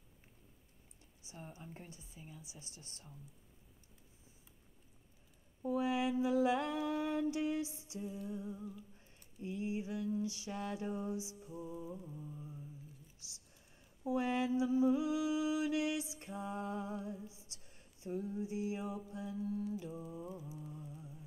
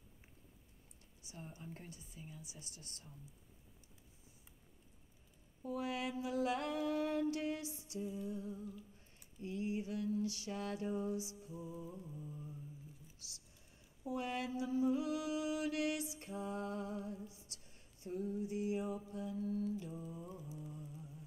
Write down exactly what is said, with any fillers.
So I'm going to sing Ancestor Song. When the land is still, even shadows pause, when the moon is cast through the open door,